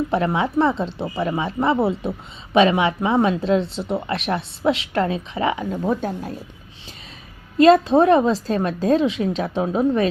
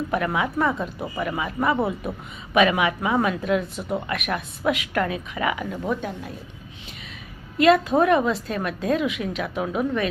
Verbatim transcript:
परमात्मा करतो, परमात्मा बोलतो, परमात्मा मंत्र रचतो अशा स्पष्ट आणि खरा अनुभव त्यांना येतो. या थोर अवस्थेमध्ये ऋषींच्या तोंडून वेद